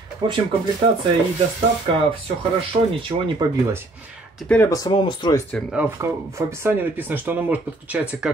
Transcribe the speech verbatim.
В общем, комплектация и доставка, все хорошо, ничего не побилось. Теперь об самом устройстве. В описании написано, что оно может подключаться как